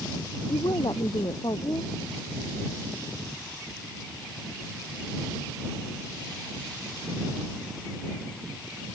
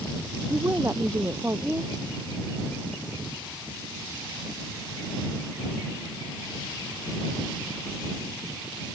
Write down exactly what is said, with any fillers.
You will let me do it, won't you?